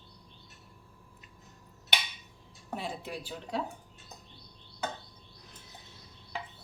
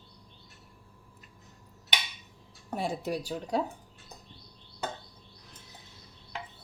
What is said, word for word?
നിരത്തി വെച്ച് കൊടുക്കാം.